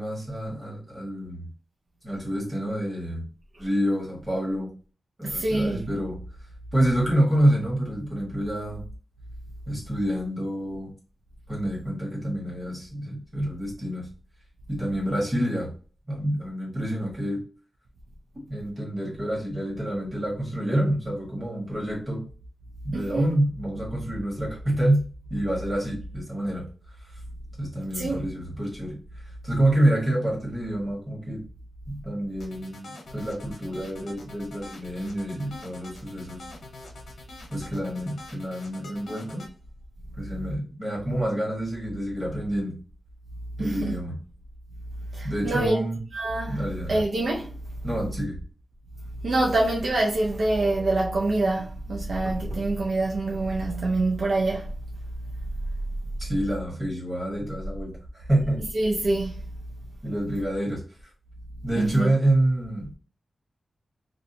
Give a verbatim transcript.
más a, a, al, al sudeste, ¿no? De Río, Sao Paulo, otras ciudades, Sí, pero pues es lo que uno conoce, ¿no? Pero por ejemplo ya estudiando, pues me di cuenta que también había ci- ciertos destinos. Y también Brasilia, a mí, a mí me impresionó que entender que Brasilia literalmente la construyeron, o sea, fue como un proyecto de, ah, ujú. bueno, vamos a construir nuestra capital y va a ser así, de esta manera. Entonces también me Sí, pareció súper chévere. Entonces como que mira que aparte del idioma, como que también pues la cultura del, del brasileño y todos los sucesos pues que la, han- que la han envuelto, pues se me, me da como más ganas de seguir, de seguir aprendiendo el idioma. De no, y hecho, encima, dale, dale. eh, dime. No, sigue. No, también te iba a decir de, de la comida, o sea, que tienen comidas muy buenas también por allá. Sí, la feijoada y toda esa vuelta. Sí, sí. Y los brigadeiros. De hecho, Ujú. en,